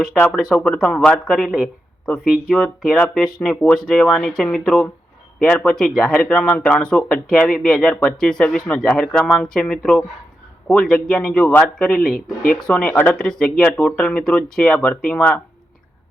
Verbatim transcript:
Post આપણે સૌપ્રથમ વાત કરી લઈએ તો ફિઝિયોથેરાપિસ્ટની પોસ્ટ રહેવાની છે મિત્રો। ત્યાર પછી જાહેર ક્રમાંક ત્રણસો અઠ્યાવીસ બે હજાર પચીસ છવ્વીસનો જાહેર ક્રમાંક છે મિત્રો। કુલ જગ્યાની જો વાત કરી લઈએ તો એકસો ને અડત્રીસ જગ્યા ટોટલ મિત્રો છે આ ભરતીમાં।